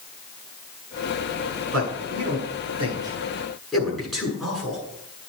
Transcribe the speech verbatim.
But you don't think it would be too awful